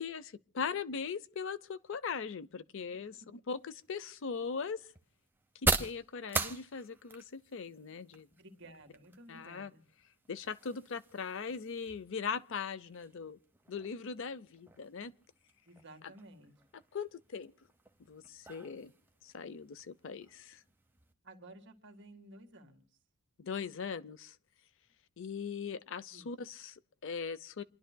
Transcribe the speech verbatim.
E assim, parabéns pela sua coragem, porque são poucas pessoas que têm a coragem de fazer o que você fez, né? De Obrigada, muito deixar, obrigada. deixar tudo para trás e virar a página do, do livro da vida, né? Exatamente. Há, há quanto tempo você saiu do seu país? Agora já fazem dois anos. Dois anos? E as Isso. suas, é, sua